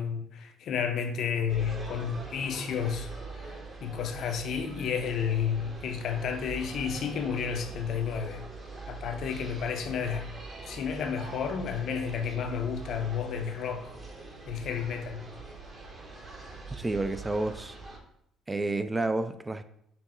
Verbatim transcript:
generalmente con vicios y cosas así, y es el, el cantante de A C D C que murió en el setenta y nueve. Aparte de que me parece una de las, si no es la mejor, al menos es la que más me gusta, la voz del rock, del heavy metal. Sí, porque esa voz eh, es la voz ras-